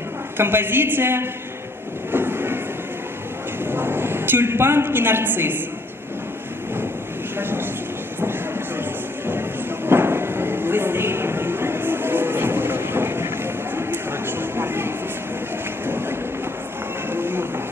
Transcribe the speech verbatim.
Композиция «Тюльпан и нарцисс».